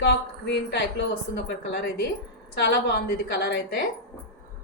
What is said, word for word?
Peacock green టైప్లో వస్తుంది ఒక కలర్. ఇది చాలా బాగుంది ఇది కలర్ అయితే.